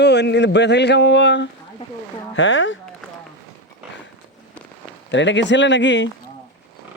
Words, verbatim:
বয়ে থাকলে কামাবো হ্যাঁ এটা কি ছেলে নাকি